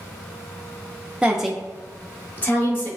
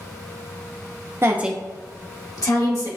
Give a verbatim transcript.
thirty. Italian soup.